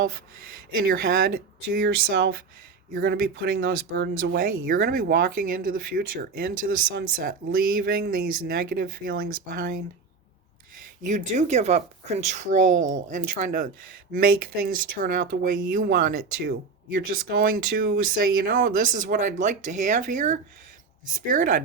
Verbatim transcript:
in your head to yourself, you're going to be putting those burdens away. You're going to be walking into the future, into the sunset, leaving these negative feelings behind. You do give up control and trying to make things turn out the way you want it to. You're just going to say, you know, this is what I'd like to have here. Spirit, I'd